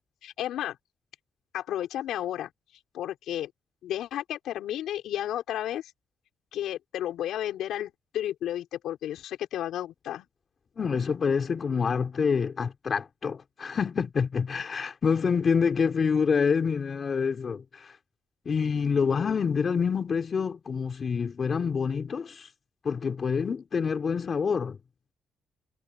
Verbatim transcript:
Es más, aprovechame ahora, porque deja que termine y haga otra vez que te los voy a vender al triple, ¿viste? Porque yo sé que te van a gustar. Mm, Eso parece como arte abstracto. No se entiende qué figura es ni nada de eso. ¿Y lo vas a vender al mismo precio como si fueran bonitos? Porque pueden tener buen sabor.